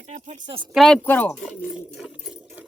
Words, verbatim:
ફટાફટ સબસ્ક્રાઇબ કરો.